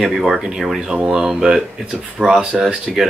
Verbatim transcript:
Can't be barking here when he's home alone, but it's a process to get